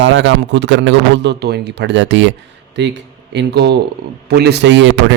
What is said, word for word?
सारा काम खुद करने को बोल दो तो इनकी फट जाती है। ठीक, इनको पुलिस चाहिए,